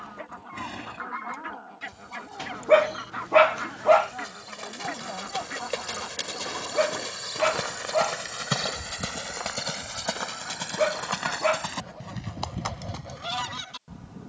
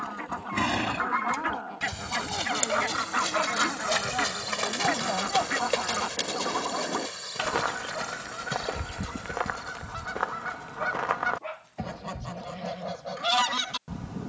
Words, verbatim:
(no speech)